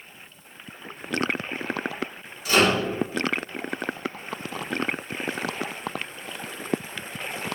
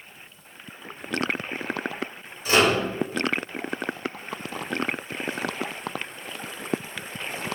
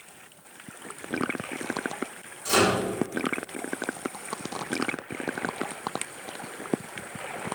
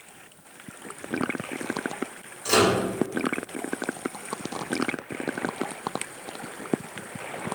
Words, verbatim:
(no speech)